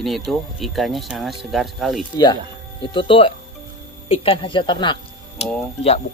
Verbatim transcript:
Ini itu ikannya sangat segar sekali. Iya, ya. Itu tuh ikan hasil ternak. Oh, ya bukan.